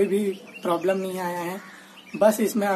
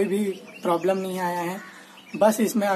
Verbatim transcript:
कोई भी प्रॉब्लम नहीं आया है। बस इसमें